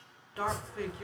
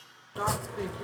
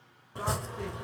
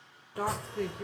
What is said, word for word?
Dark space.